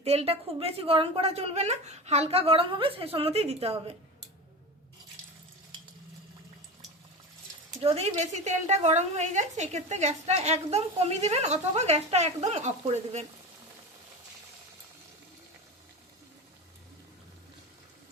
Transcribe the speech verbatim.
তেলটা খুব বেশি গরম করা চলবে না, হালকা গরম হবে সেই সময়তেই দিতে হবে। যদি বেশি তেলটা গরম হয়ে যায় সেক্ষেত্রে গ্যাসটা একদম কমিয়ে দিবেন অথবা গ্যাসটা একদম অফ করে দিবেন।